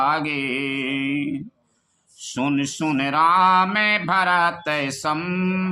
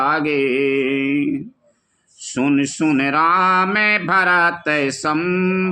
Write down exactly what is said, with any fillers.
लागे। सुन सुन राम भरत सम